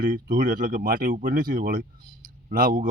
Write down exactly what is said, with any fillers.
ધૂળ એટલે કે માટી ઉપર નથી વળી ના ઉગ